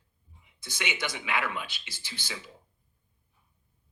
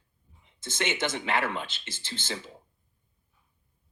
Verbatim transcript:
To say it doesn't matter much is too simple.